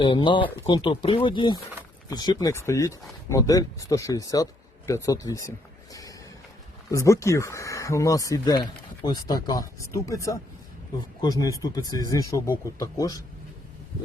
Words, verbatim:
На контрприводі підшипник стоїть модель сто шістдесят п'ятсот вісім. З боків у нас йде ось така ступиця. В кожної ступиці з іншого боку також